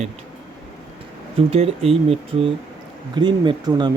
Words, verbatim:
রুটের এই metro green metro নামে